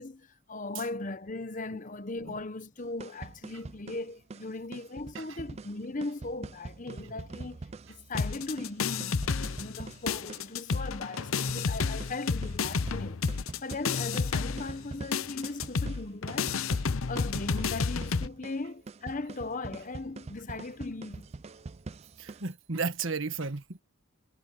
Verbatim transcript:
uh, my brothers and uh, they all used to actually play during the evening. So they bullied him so badly that he decided to leave you know, the home. It was so embarrassing because I, I felt really bad for him. But then uh, the funny part was that he just took a toothbrush, a game that he used to play, and a toy and decided to leave. That's very funny.